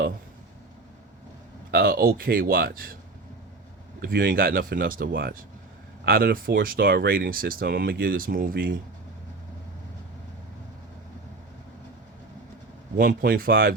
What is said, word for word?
uh, okay watch if you ain't got nothing else to watch. Out of the four star rating system, I'm gonna give this movie one point five